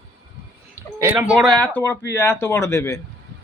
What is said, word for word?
এরকম বড় এত বড় এত বড় দেবে।